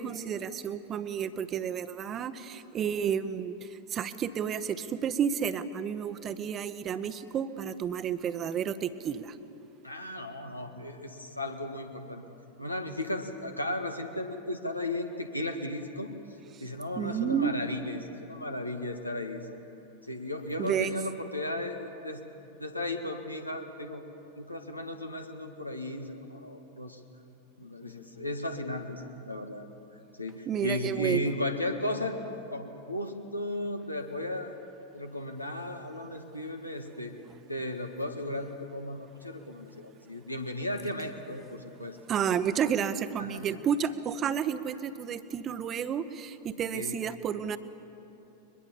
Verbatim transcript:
consideración, Juan Miguel, porque de verdad, eh, sabes que te voy a ser súper sincera, a mí me gustaría ir a México para tomar el verdadero tequila. Ah, no, no, es algo muy importante. Una de mis hijas acaba recientemente estar ahí en Tequila, Jalisco. Dice, no, no, es una Mm, maravilla, dice, es una maravilla estar ahí, dice. Sí, yo, yo no he tenido la ¿ves? oportunidad de, de- de estar ahí con mi hija, tengo, creo que hace menos de un mes anduve por allí, dice, no, no, pues, dices, es fascinante, dice, la verdad. Sí, Mira qué y, y bueno. cualquier cosa, con gusto te voy a recomendar, háblame, escríbeme, este, te lo puedo asegurar que te puedo dar muchas recomendaciones. Y bienvenida aquí a México, por supuesto. Ay, muchas gracias, Juan Miguel. Pucha, ojalá encuentres tu destino luego y te decidas Sí, por una